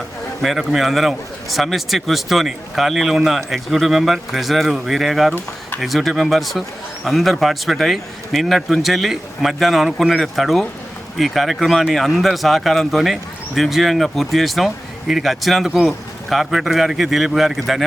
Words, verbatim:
మేరకు మేము అందరం సమిష్టి కృషితోని కాలనీలో ఉన్న ఎగ్జిక్యూటివ్ మెంబర్ ట్రెజరర్ వీరయ్య గారు ఎగ్జిక్యూటివ్ మెంబర్స్ అందరూ పార్టిసిపేట్ అయ్యి నిన్నటి నుంచెళ్ళి మధ్యాహ్నం అనుకున్నది తడువు ఈ కార్యక్రమాన్ని అందరి సహకారంతో దిగ్విజయంగా పూర్తి చేసినాం. వీడికి వచ్చినందుకు కార్పొరేటర్ గారికి దిలీప్ గారికి ధన్యవాదాలు.